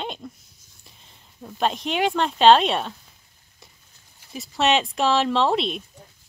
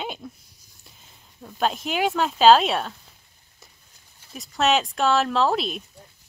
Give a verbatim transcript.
But here is my failure. This plant's gone moldy.